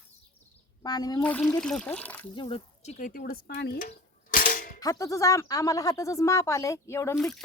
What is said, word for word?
पाणी मी मोजून घेतलं होतं, जेवढं चिक आहे तेवढंच पाणी आहे. हाताचंच आम आम्हाला हाताचंच माप आलंय, एवढं मीठ